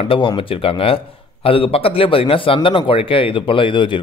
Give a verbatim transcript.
மண்டபம் அமைச்சிருக்காங்க. அதுக்கு பக்கத்துலேயே பார்த்தீங்கன்னா சந்தனம் குழைக்க இது போல் இது வச்சுருக்காங்க.